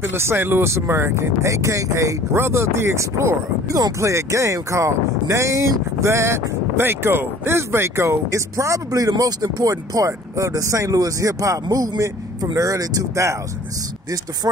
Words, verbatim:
The Saint Louis American, aka Brother the Explorer. We're gonna play a game called Name That Vaco. This Vaco is probably the most important part of the Saint Louis hip hop movement from the early two thousands. This the front